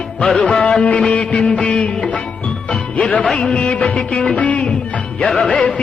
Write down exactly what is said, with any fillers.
పరువాన్ని నీటింది ఇరవై నీ బెటికింది ఎర్రవేసి